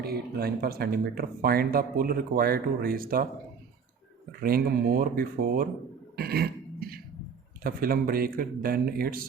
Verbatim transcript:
eight nine per centimeter. Find the pull required to raise the ring more before the film break than its